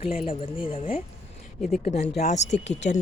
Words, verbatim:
ಮಕ್ಕಳೆಲ್ಲ ಬಂದಿದ್ದಾವೆ. ಇದಕ್ಕೆ ನಾನು ಜಾಸ್ತಿ ಕಿಚನ್